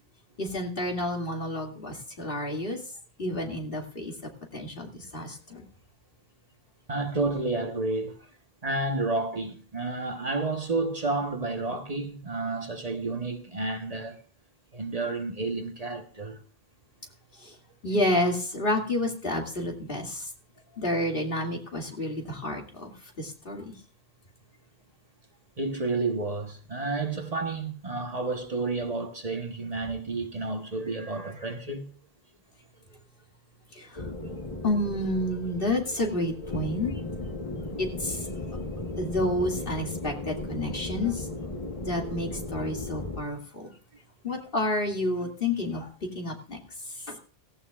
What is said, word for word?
His internal monologue was hilarious, even in the face of potential disaster. Uh, totally agreed. And Rocky. Uh, I was so charmed by Rocky, uh, such a unique and uh, enduring alien character. Yes, Rocky was the absolute best. Their dynamic was really the heart of the story. It really was. Uh, it's a funny uh, how a story about saving humanity can also be about a friendship. Um, that's a great point. It's those unexpected connections that make stories so powerful. What are you thinking of picking up next?